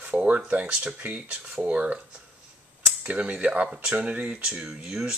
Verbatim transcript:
forward. Thanks to Pete for giving me the opportunity to use